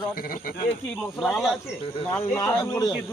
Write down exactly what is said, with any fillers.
কি মশলা আছে লাল লাল